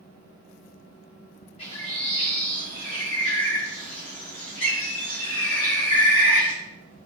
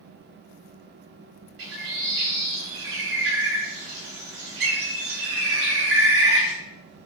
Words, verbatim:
(no speech)